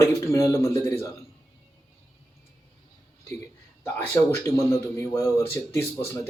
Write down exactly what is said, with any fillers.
Gift मिळालं म्हणलं तरी झालं. ठीक आहे. तर अशा गोष्टीमधनं तुम्ही वय वर्ष तीस पासून